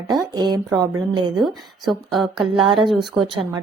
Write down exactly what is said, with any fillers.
ఏం ప్రాబ్లం లేదు. సో కల్లారా చూసుకోవచ్చు అనమాట.